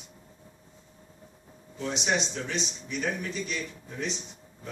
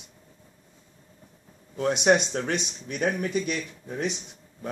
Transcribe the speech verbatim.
to assess the risk. We then mitigate the risk